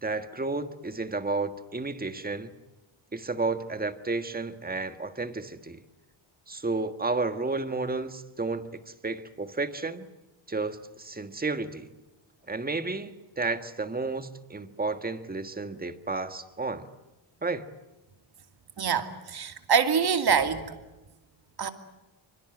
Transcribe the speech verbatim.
that growth isn't about imitation, it's about adaptation and authenticity. So, our role models don't expect perfection, just sincerity. And maybe that's the most important lesson they pass on. Right? Yeah, I really like